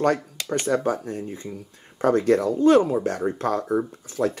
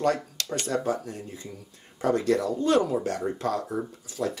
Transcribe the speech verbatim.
like, press that button, and you can probably get a little more battery power or flight time.